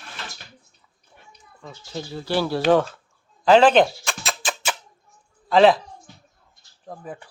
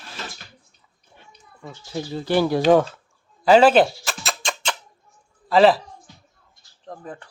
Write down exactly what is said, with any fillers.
થઈ ગયું કેમ કે જો હાલ કે હાલે તો બેઠો